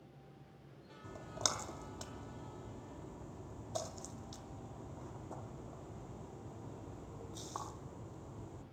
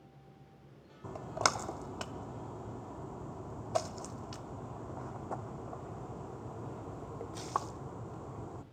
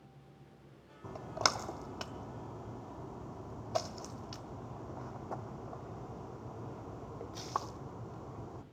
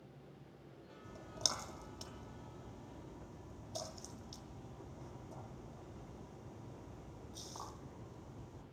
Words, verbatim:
(no speech)